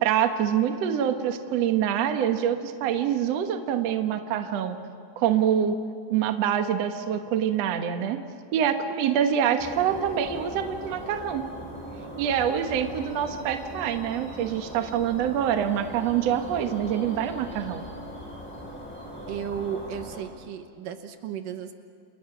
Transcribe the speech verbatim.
pratos, muitas outras culinárias de outros países usam também o macarrão como uma base da sua culinária, né. E a comida asiática, ela também usa muito macarrão. E é o exemplo do nosso pad thai, né, o que a gente está falando agora, é o macarrão de arroz, mas ele vai o macarrão. Eu, eu sei que dessas comidas